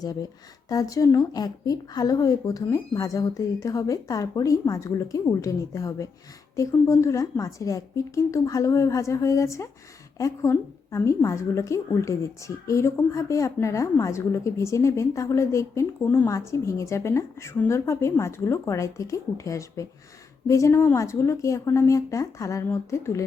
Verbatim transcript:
যাবে। তার জন্য এক পিঠ ভালোভাবে প্রথমে ভাজা হতে দিতে হবে, তারপরেই মাছগুলোকে উল্টে নিতে হবে। দেখুন বন্ধুরা, মাছের এক পিঠ কিন্তু ভালোভাবে ভাজা হয়ে গেছে। এখন আমি মাছগুলোকে উল্টে দিচ্ছি। এই রকমভাবে আপনারা মাছগুলোকে ভেজে নেবেন, তাহলে দেখবেন কোনো মাছই ভেঙে যাবে না, সুন্দরভাবে মাছগুলো কড়াই থেকে উঠে আসবে। ভেজে নেওয়া মাছগুলোকে এখন আমি একটা থালার মধ্যে তুলে